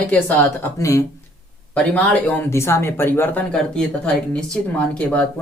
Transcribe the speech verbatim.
के साथ अपने परिमाण एवं दिशा में परिवर्तन करती है तथा एक निश्चित मान के बाद